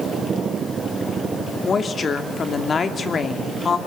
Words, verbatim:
Moisture from the night's rain